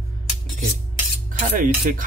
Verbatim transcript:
이렇게 칼을 이렇게